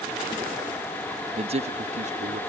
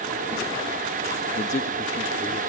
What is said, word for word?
Medyat et conflittuel.